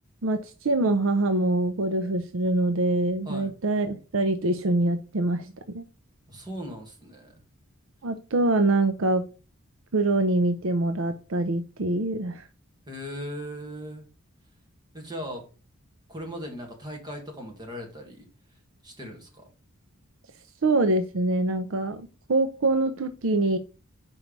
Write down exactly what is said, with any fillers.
まあ、父も母もゴルフするので、だいはい。たいふたりと一緒にやってましたね。そうなんすね。あとはなんか、プロに見てもらったりっていう。へえ。え、じゃあ、これまでになんか大会とかも出られたりしてるんですか？そうですね。なんか、高校の時に